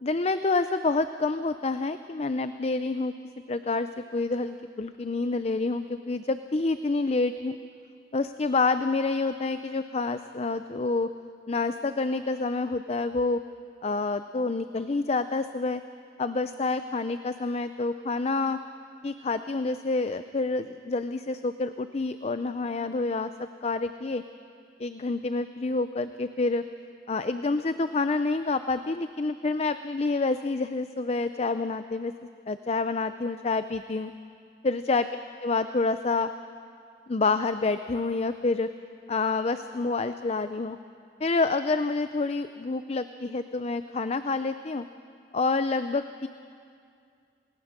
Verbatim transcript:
दिन में तो ऐसा बहुत कम होता है कि मैं नैप ले रही हूँ, किसी प्रकार से कोई हल्की-फुल्की नींद ले रही हूँ क्योंकि जगती ही इतनी लेट हूँ। उसके बाद मेरा ये होता है कि जो ख़ास अ, जो नाश्ता करने का समय होता है वो अ, तो निकल ही जाता है सुबह। अब बचता है खाने का समय तो खाना ही खाती हूँ, जैसे फिर जल्दी से सोकर उठी और नहाया-धोया सब कार्य किए। एक घंटे में फ्री होकर के फिर अ, एकदम से तो खाना नहीं खा पाती, लेकिन फिर मैं अपने लिए वैसे ही जैसे सुबह चाय बनाते हैं वैसे अ, चाय बनाती हूँ, चाय पीती हूँ। फिर चाय पीने के बाद थोड़ा-सा बाहर बैठी हूँ या फिर अ, बस मोबाइल चला रही हूँ। फिर अगर मुझे थोड़ी भूख लगती है तो मैं खाना खा लेती हूँ और लगभग ती